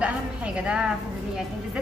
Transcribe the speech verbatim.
ده اهم حاجه، ده فضوليات. انت ازاي